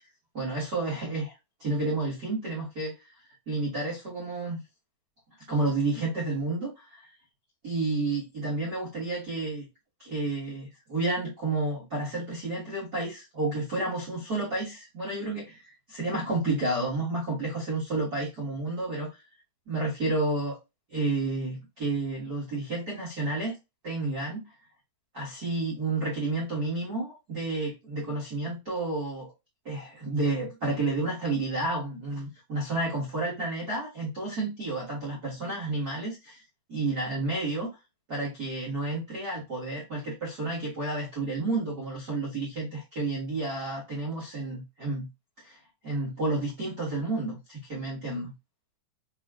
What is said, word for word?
Bueno, eso es, es- si no queremos el fin, tenemos que limitar eso como, como los dirigentes del mundo. Y, y también me gustaría que, que hubieran como para ser presidente de un país o que fuéramos un solo país. Bueno, yo creo que sería más complicado, más, más complejo ser un solo país como mundo, pero me refiero eh, que los dirigentes nacionales tengan así un requerimiento mínimo de, de conocimiento eh, de, para que le dé una estabilidad, un- un- una zona de confort al planeta en todo sentido, a tanto las personas, animales y la- al medio, para que no entre al poder cualquier persona que pueda destruir el mundo, como lo son los dirigentes que hoy en día tenemos en, en, en polos distintos del mundo, si es que me entiendo.